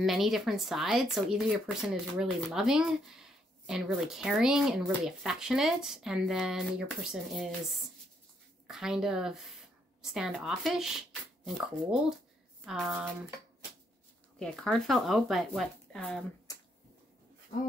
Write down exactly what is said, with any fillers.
many different sides. So either your person is really loving and really caring and really affectionate, and then your person is kind of standoffish and cold. Um, okay, a card fell out, but what... Um,